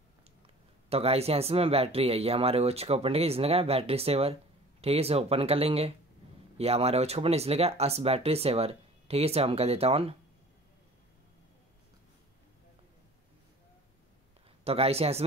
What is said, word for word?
तो गाइस यहाँ इसमें बैटरी है, ये हमारे वॉच को ओपन करके इसने कहा बैटरी सेवर, ठीक है। इसे ओपन कर लेंगे, ये हमारे वॉच को ओपन इसलिए क्या अस बैटरी सेवर, ठीक है। इसे हम कर देते हैं ऑन। तो गाइस यहाँ इसमें